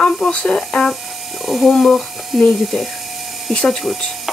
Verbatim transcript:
aanpassen en honderdnegentig. Die staat goed.